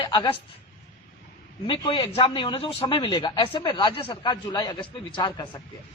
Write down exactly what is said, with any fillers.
अगस्त में कोई एग्जाम नहीं होने जो समय मिलेगा, ऐसे में राज्य सरकार जुलाई अगस्त में विचार कर सकती है।